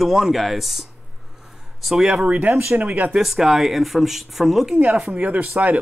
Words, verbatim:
the one, guys. So we have a redemption, and we got this guy, and from from looking at it from the other side, it